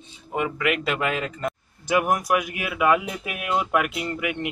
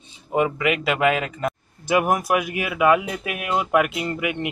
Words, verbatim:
और ब्रेक दबाए रखना। जब हम फर्स्ट गियर डाल लेते हैं और पार्किंग ब्रेक